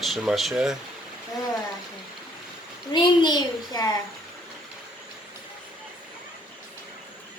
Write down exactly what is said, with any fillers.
Trzyma się. Zmienił się.